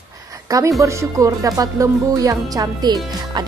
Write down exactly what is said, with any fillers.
Kami bersyukur dapat lembu yang cantik.